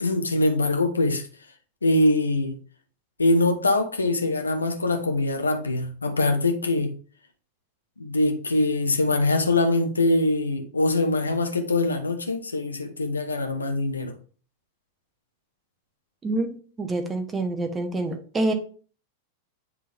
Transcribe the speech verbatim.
Sin embargo, pues eh, he notado que se gana más con la comida rápida, a pesar de que, de que se maneja solamente o se maneja más que todo en la noche, se, se tiende a ganar más dinero. Mm, ya te entiendo, ya te entiendo. Eh,